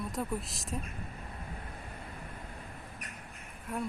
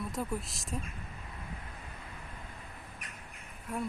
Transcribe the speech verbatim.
Bu da bu işte. Bakar